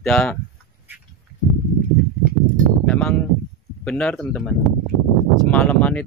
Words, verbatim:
Dan memang benar teman-teman, semalaman itu